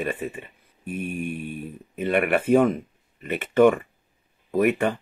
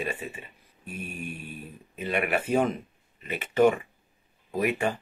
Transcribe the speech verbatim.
etcétera. Y en la relación lector-poeta